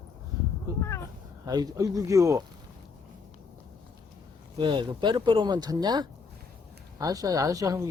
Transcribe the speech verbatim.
아이, 아이고 귀여워. 왜, 너 빼로빼로만 찾냐? 아저씨, 아저씨 하고